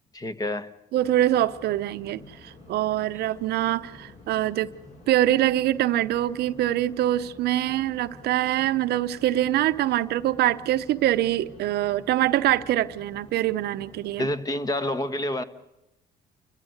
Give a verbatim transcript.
ठीक है। वो थोड़े सॉफ्ट हो जाएंगे। और अपना अ, देख, प्योरी लगेगी टमाटो की प्योरी, तो उसमें लगता है मतलब उसके लिए ना टमाटर को काट के उसकी प्योरी, अ, टमाटर काट के रख लेना प्योरी बनाने के लिए। जैसे तीन चार लोगों के लिए बना।